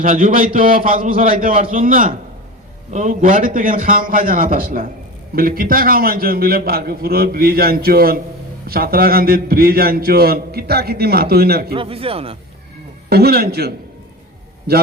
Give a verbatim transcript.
সাজু ভাই তো পাঁচ বছর আইতে পারছুন না, ও গুয়াহাটি থেকে খাম খাই জানাত আসলা বলে কিতা খাম আনছন, বলে বাগেপুর ব্রিজ আনছন, সাঁতরাকান্দির ব্রিজ আনছন, কিতা কিতি মাতই না কি ওগুন আনছন।